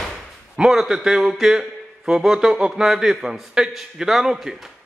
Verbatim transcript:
Можете те руки в работа окна е в дефенс. Еч, ги да нуки.